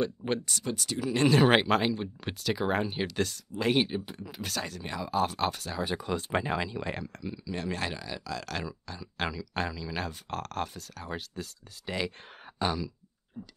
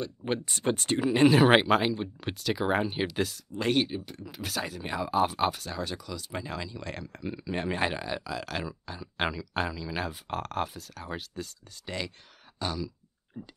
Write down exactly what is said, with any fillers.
What what what student in their right mind would, would stick around here this late? Besides, I mean, off, office hours are closed by now anyway. I, I mean, I don't, I, I don't, I don't, I don't, even, I don't even have office hours this this day. Um,